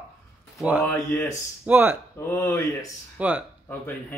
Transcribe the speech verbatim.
What? Oh yes. What? Oh yes. What? I've been